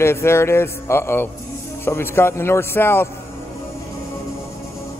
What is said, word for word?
There it is. Uh-oh. Somebody's caught in the north-south.